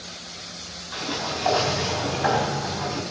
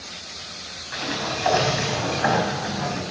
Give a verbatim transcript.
(no speech)